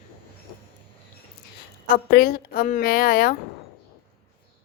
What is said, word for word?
अप्रैल अब मैं आया